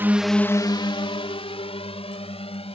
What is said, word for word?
(no speech)